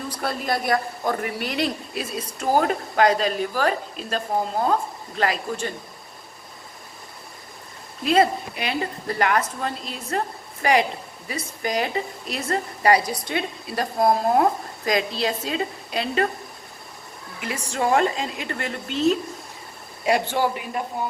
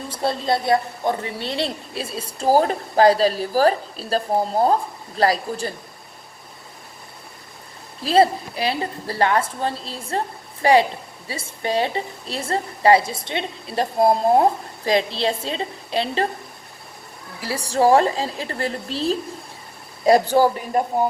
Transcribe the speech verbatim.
Use कर लिया गया और remaining is stored by the liver in the form of glycogen. Clear? And the last one is fat. This fat is digested in the form of fatty acid and glycerol, and it will be absorbed in the form